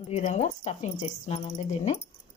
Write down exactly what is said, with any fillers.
ఈ విధంగా స్టఫింగ్ చేస్తున్నానండి దీన్ని.